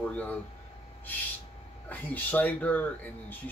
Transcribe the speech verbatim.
You know, she, he saved her, and then she